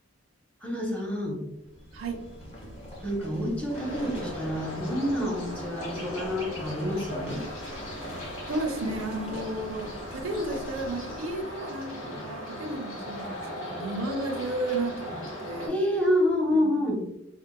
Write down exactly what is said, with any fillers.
花さん、はい。なんかお家を建てるとしたら、どんなお家が理想だなとかあります？そうですね。あの、建てるとしたら、まあ、家のなんか建物もそうなんですけど、庭が重要だなと思ってて、ええー、うんうんうんうん。